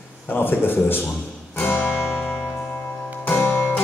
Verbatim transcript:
and I'll pick the first one.